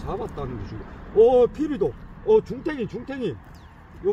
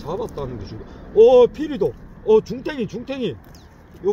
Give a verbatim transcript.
잡았다는 게 중요해. 어 피리도 어 중탱이 중탱이